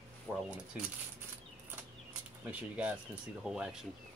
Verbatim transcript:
where I want it to. Make sure you guys can see the whole action.